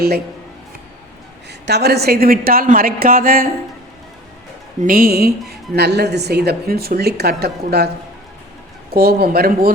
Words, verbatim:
இல்லை. தவறு செய்துவிட்டால் மறைக்காத நீ நல்லது செய்த பின் சொல்லி காட்டக்கூடாது. கோபம் வரும்போது